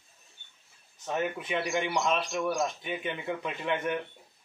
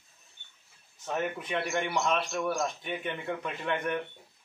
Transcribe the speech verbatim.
सहाय्यक कृषी अधिकारी महाराष्ट्र व राष्ट्रीय केमिकल फर्टिलायझर